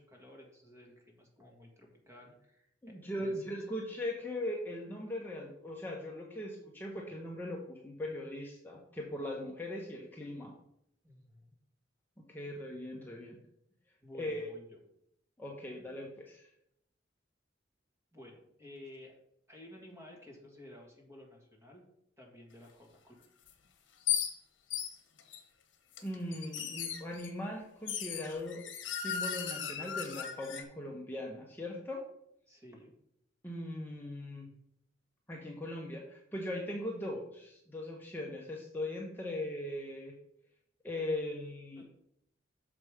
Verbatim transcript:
calor, entonces el clima es como muy tropical. Yo, yo Entonces, escuché que el nombre real, o sea, yo lo que escuché fue que el nombre lo puso un periodista, que por las mujeres y el clima. ujú. Ok, re bien, re bien. Bueno, Eh, voy yo. ok, dale pues. Bueno, eh, hay un animal que es considerado símbolo nacional también de la Coca-Cola. Mm, animal considerado símbolo nacional de la fauna colombiana, ¿cierto? Sí, Mm, aquí en Colombia. Pues yo ahí tengo dos, dos opciones. Estoy entre el,